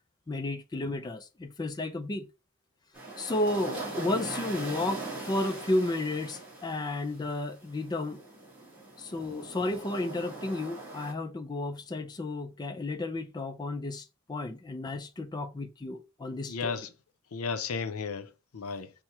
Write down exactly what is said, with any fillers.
many kilometers. It feels like a big. So once you walk for a few minutes and the rhythm. So sorry for interrupting you. I have to go outside. So ca- later we talk on this point. And nice to talk with you on this topic. Yes, yeah, same here. Bye.